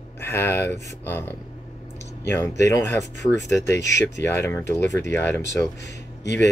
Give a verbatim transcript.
have, um, you know, they don't have proof that they shipped the item or delivered the item, so eBay